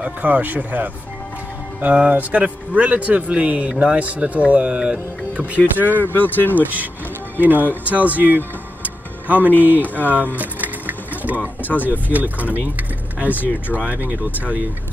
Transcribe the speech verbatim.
a car should have. Uh, it's got a relatively nice little uh, computer built in, which, you know, tells you how many, um, well, tells you a fuel economy. As you're driving, it will tell you